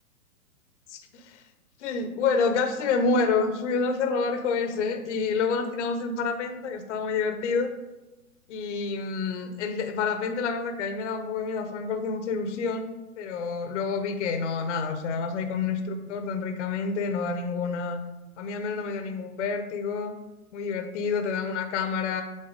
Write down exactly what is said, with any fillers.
Sí, bueno, casi me muero subiendo al cerro largo ese y luego nos tiramos en parapente, que estaba muy divertido. Y mm, el de- parapente, la verdad que a mí me daba un poco de miedo, fue me pareció mucha ilusión, pero luego vi que no, nada, o sea, vas ahí con un instructor tan ricamente, no da ninguna, a mí al menos no me dio ningún vértigo, muy divertido, te dan una cámara